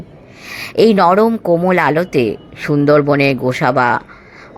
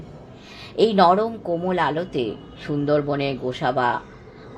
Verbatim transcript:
এই নরম কোমল আলোতে সুন্দরবনের গোসাবা